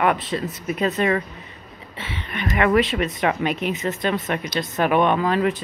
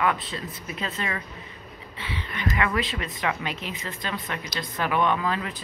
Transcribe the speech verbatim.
options, because they're, I wish it would stop making systems so I could just settle on one, which